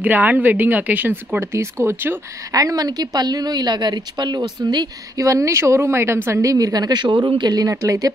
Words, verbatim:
Grand wedding occasions కూడా తీసుకోవచ్చు. And మనకి పళ్ళులో ఇలాగా రిచ్ పళ్ళు వస్తుంది. ఇవన్నీ షోరూమ్ ఐటమ్స్ అండి. మీరు కనుక షోరూమ్కి వెళ్ళినట్లయితే